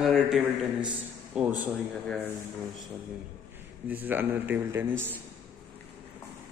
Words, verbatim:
Another table tennis. Oh, sorry, sorry. This is another table tennis.